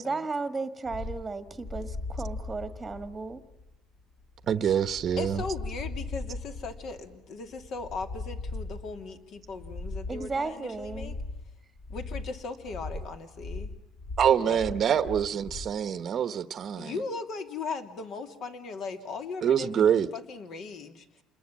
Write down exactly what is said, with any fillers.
Is that how they try to like keep us quote unquote accountable? I guess, yeah. It's so weird because this is such a this is so opposite to the whole meet people rooms that they exactly. were trying to initially make, which were just so chaotic, honestly. Oh man, that was insane. That was a time. You look like you had the most fun in your life. All you ever it was did great. was fucking rage.